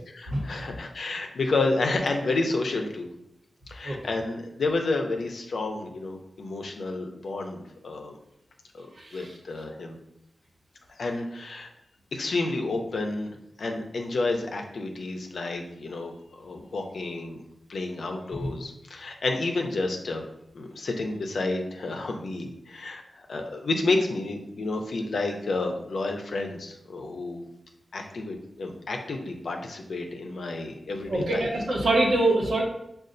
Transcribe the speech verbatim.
because and very social too. Okay. And there was a very strong, you know, emotional bond uh, uh, with uh, him, and extremely open and enjoys activities like, you know, uh, walking, playing outdoors, and even just uh, mm, sitting beside uh, me, uh, which makes me, you know, feel like uh, loyal friends who activate um, actively participate in my everyday Okay. life. uh, So sorry to sorry